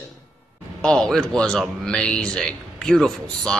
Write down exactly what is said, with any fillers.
Oh, it was amazing. Beautiful sight.